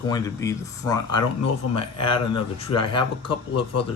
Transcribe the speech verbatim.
going to be the front. I don't know if I'm going to add another tree. I have a couple of other